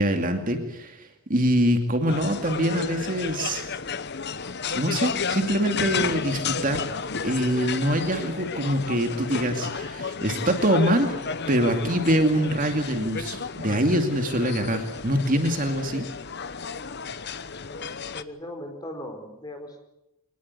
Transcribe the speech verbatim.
adelante. Y cómo no, también a veces, no sé, simplemente disfrutar. Eh, no hay algo como que tú digas, está todo mal, pero aquí veo un rayo de luz. De ahí es donde suele agarrar. ¿No tienes algo así? En ese momento no, digamos,